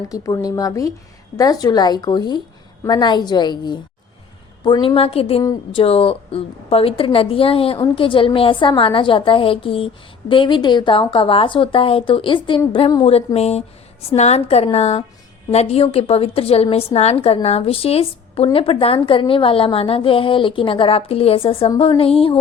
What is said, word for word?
की पूर्णिमा भी दस जुलाई को ही मनाई जाएगी। पूर्णिमा के दिन जो पवित्र नदियां हैं उनके जल में ऐसा माना जाता है कि देवी देवताओं का वास होता है, तो इस दिन ब्रह्म मुहूर्त में स्नान करना, नदियों के पवित्र जल में स्नान करना विशेष पुण्य प्रदान करने वाला माना गया है। लेकिन अगर आपके लिए ऐसा संभव नहीं हो